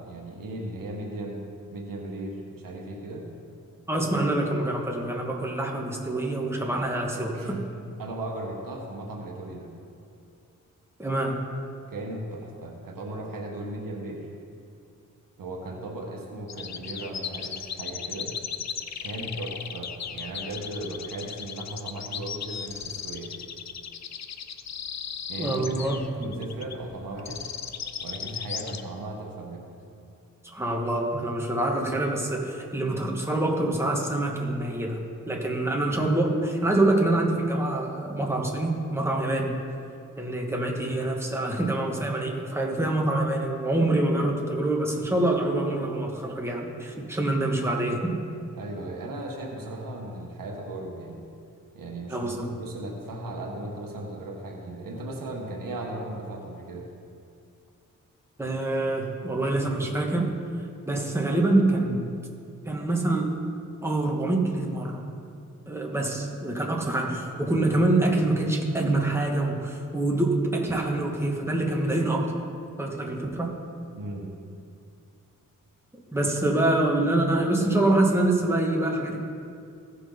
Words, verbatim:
يعني ايه اللي هي ميديم ميديم رير مش عارف ايه كده. اه اسمع ان انا كمان جربتهاش قبل كده. انا باكل لحمه مستويه وشبعانها سوا. انا بقى جربتها في المطعم الايطالي ده، تمام. كانت تحفه، كانت اول مره في حياتي ادوق الميديم رير. هو كان طبق اسمه كالزونيرا مش عارف حاجه كده، كان تحفه. يعني انا بجد ما تخيلتش ان اللحمه طعمها حلو قوي كده وهي مستويه. يعني ممكن الناس الله. تكون زفره او طعمها وحش، ولكن الحقيقه كان طعمها تحفه بجد. سبحان الله، انا مش عارف اتخيل. بس اللي مستغرب اكتر بصراحه السمك الني ده. لكن انا ان شاء الله، انا عايز اقول لك ان انا عندي في الجامعه مطعم صيني، مطعم ياباني. ان جامعتي هي نفسها جامعه مسلمه ليك فيها مطعم ياباني، وعمري ما جربت التجربه، بس ان شاء الله اجربها مره لما اتخرج يعني، عشان ما ندمش بعدين. ايوه أيوة. انا شايف بصراحه ان الحياه تجارب يعني، يعني لا مش مهم بص، الفلوس اللي هتدفعها على قد ما انت مثلا تجرب حاجه جديده. انت مثلا كان ايه اعلى رقم دفعته قبل كده؟ أه والله لسه مش فاكر، بس غالبا كان كان مثلا اه اربعمية جنيه في مره. أه بس ده كان اقصى حاجه. وكنا كمان الاكل ما كانش اجمد حاجه، و- ودقت اكل احلى من اوكي، فده اللي كان مضايقنا اكتر. قلت لك الفكره. امم بس بقى ان انا أنا- بس ان شاء الله حاسس ان انا لسه بقى ايه بقى الحاجات